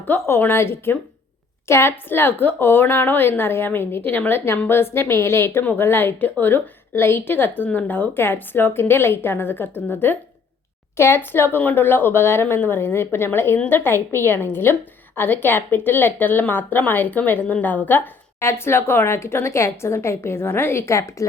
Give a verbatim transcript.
Lock on ആയിരിക്കും. Caps lock on ആണോ എന്നറിയാൻ വേണ്ടിയിട്ട് നമ്മൾ നമ്പേഴ്സിൻ്റെ മേലെയായിട്ട് മുകളിലായിട്ട് ഒരു ലൈറ്റ് കത്തുന്നുണ്ടാവും. ക്യാപ്സ് ലോക്കിൻ്റെ ലൈറ്റാണത് കത്തുന്നത്. ക്യാപ്സ് ലോക്കും കൊണ്ടുള്ള ഉപകാരം എന്ന് പറയുന്നത് ഇപ്പോൾ നമ്മൾ എന്ത് ടൈപ്പ് ചെയ്യുകയാണെങ്കിലും അത് ക്യാപിറ്റൽ ലെറ്ററിൽ മാത്രമായിരിക്കും വരുന്നുണ്ടാവുക. ക്യാപ്സ് ലോക്ക് ഓൺ ആക്കിയിട്ട് ഒന്ന് ക്യാപ്സ് ഒന്ന് ടൈപ്പ് ചെയ്ത് പറഞ്ഞാൽ ഈ ക്യാപിറ്റൽ